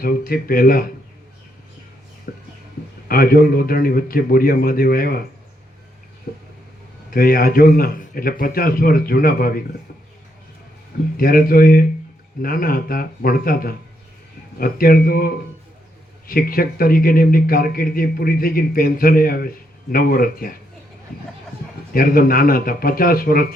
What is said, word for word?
સૌથી પહેલા આજોલ લોધરાની વચ્ચે બોરિયા મહાદેવ આવ્યા તો એ આજોલના એટલે પચાસ વર્ષ જૂના ભાવિક. ત્યારે તો એ નાના હતા, ભણતા હતા. અત્યારે તો શિક્ષક તરીકેની એમની કારકિર્દી પૂરી થઈ ગઈ, પેન્શન એ આવે છે, નવ વર્ષ થયા. ત્યારે તો નાના હતા, પચાસ વર્ષ